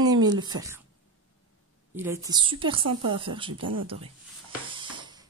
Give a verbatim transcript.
aimé le faire. Il a été super sympa à faire, j'ai bien adoré.